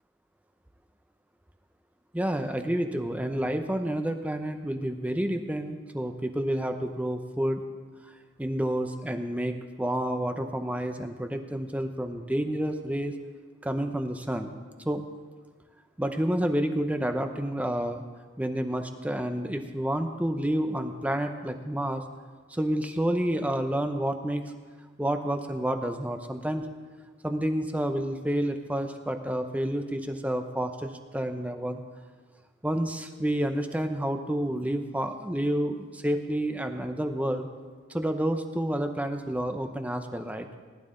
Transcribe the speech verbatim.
Yeah, I agree with you. And life on another planet will be very different. So people will have to grow food indoors and make wa- water from ice and protect themselves from dangerous rays coming from the sun. So, but humans are very good at adapting uh, when they must. And if we want to live on planet like Mars, so we'll slowly uh, learn what makes, what works and what does not. Sometimes some things uh, will fail at first, but uh, failure teaches us uh, fastest and uh, one once we understand how to live fa- live safely on another world, so that those two other planets will o- open as well, right?